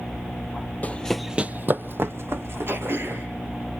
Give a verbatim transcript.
(no speech)